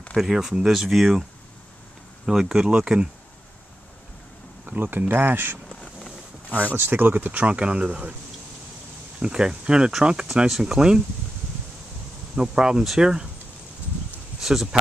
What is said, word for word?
cockpit here from this view. Really good looking, good looking dash. Alright, let's take a look at the trunk and under the hood. Okay, here in the trunk, it's nice and clean. No problems here. This is a